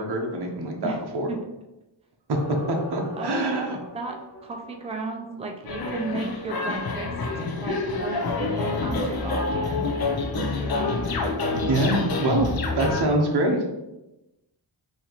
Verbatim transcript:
heard of anything like that before. Um, that coffee grounds, like you can make your breakfast like literally after coffee. Yeah, well, that sounds great.